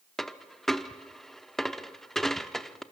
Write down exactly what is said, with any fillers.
(no speech)